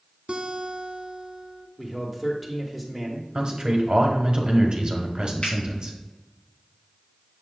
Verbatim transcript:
Concentrate all your mental energies on the present sentence.